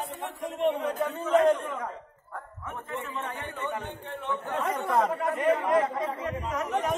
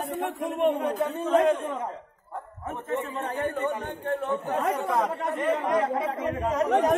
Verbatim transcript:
सरकार